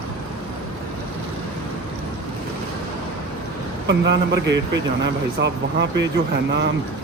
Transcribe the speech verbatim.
पंद्रह number gate पे जाना है भाई साहब। वहाँ पे जो है ना